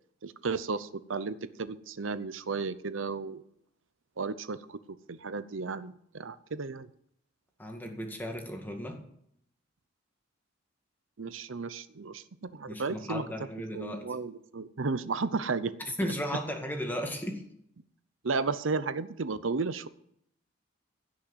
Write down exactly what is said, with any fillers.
القصص، واتعلمت كتابة سيناريو شوية كده و- وقريت شوية كتب في الحاجات دي يعني يعني كده يعني. عندك بيت شعر تقوله لنا؟ مش مش مش فاكر حاجة، مش بقالي كتير ما محضر حاجة كتبتش دلوقتي. والله. مش محضر حاجة. مش محضر حاجة دلوقتي. لا بس هي الحاجات دي تبقى طويلة شوية.